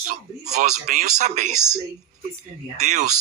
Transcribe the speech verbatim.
Vós bem o sabeis. Deus